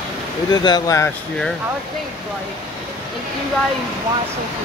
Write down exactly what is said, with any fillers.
We did that last year. I would think, like, if you guys want something